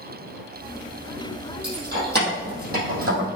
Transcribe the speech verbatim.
(no speech)